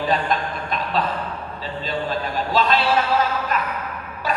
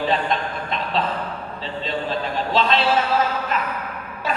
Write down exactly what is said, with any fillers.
datang ke Ka'bah dan beliau mengatakan, wahai orang-orang Mekah,